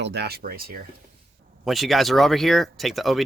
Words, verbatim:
dash brace here. Once you guys are over here, take the O B